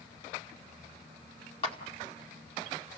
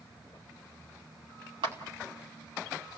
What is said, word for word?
(no speech)